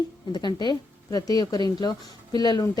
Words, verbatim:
ఎందుకంటే ప్రతి ఒక్కరి ఇంట్లో పిల్లలు ఉంటే